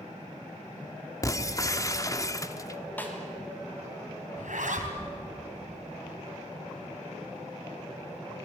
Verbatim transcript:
(no speech)